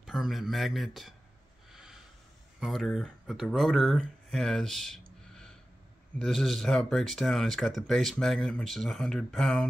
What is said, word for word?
permanent magnet motor, but the rotor has, this is how it breaks down. It's got the base magnet, which is one hundred pounds.